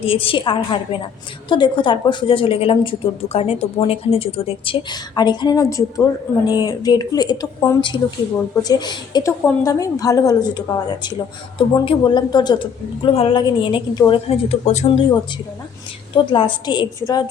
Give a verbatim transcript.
দিয়েছি আর হারবে না। তো দেখো তারপর সোজা চলে গেলাম জুতোর দোকানে। তো বোন এখানে জুতো দেখছে, আর এখানে না জুতোর মানে রেটগুলো এত কম ছিল কি বলবো, যে এত কম দামে ভালো ভালো জুতো পাওয়া যাচ্ছিলো। তো বোনকে বললাম তোর যতগুলো ভালো লাগে নিয়ে নে, কিন্তু ওর এখানে জুতো পছন্দই হচ্ছিলো না। তো লাস্টে এক জোড়া